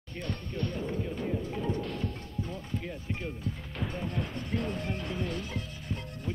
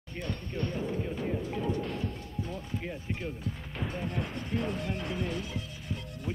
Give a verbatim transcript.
Here, secure, here, secure, here, secure. More, here, secure them. They have two underneath.